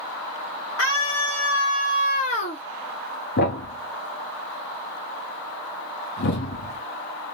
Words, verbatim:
(no speech)